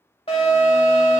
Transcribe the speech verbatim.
(no speech)